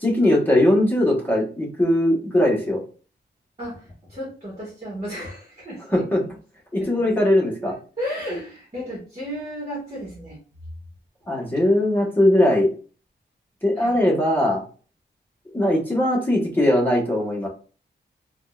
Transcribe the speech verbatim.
時期によってはよんじゅうどとかいくぐらいですよ。あ、ちょっと私じゃあ難しい。いつ頃行かれるんですか？えっと、じゅうがつですね。あ、じゅうがつぐらいであれば、まあ、一番暑い時期ではないと思います。